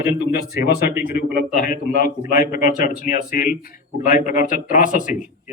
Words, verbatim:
तुमच्या सेवासाठी इकडे उपलब्ध आहे. तुम्हाला कुठल्याही प्रकारच्या अडचणी असेल, कुठल्याही प्रकारचा त्रास असेल